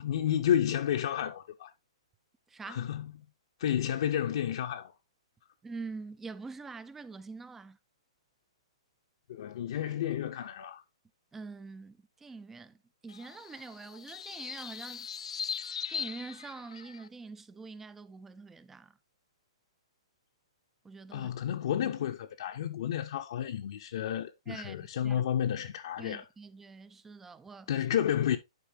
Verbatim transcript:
你你就以前被伤害过对吧？啥？被以前被这种电影伤害过，嗯，也不是吧，就被恶心到了。对吧？你以前也是电影院看的是吧？嗯，电影院以前都没有哎，我觉得电影院好像电影院上映的电影尺度应该都不会特别大，我觉得都还啊、可能国内不会特别大，因为国内它好像有一些就对是相关方面的审查这对样，对对，是的，我但是这边不一样。